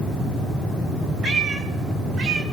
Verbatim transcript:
(no speech)